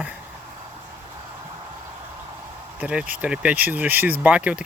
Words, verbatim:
три, чотири, п'ять, шість, вже шість баків